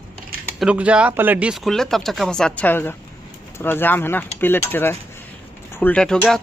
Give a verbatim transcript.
रुक जा, पहले डिश खुल ले तब चक्का फंसा, अच्छा होगा। थोड़ा जाम है ना, पी लेते रहे। फुल टाइट हो गया